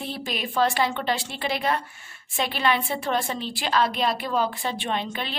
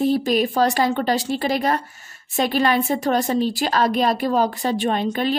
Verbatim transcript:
यहीं पे first line को टच नहीं करेगा, सेकेंड लाइन से थोड़ा सा नीचे आगे आके वाव के साथ ज्वाइन कर लिया।